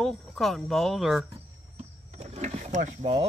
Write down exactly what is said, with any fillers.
cotton balls or plush balls.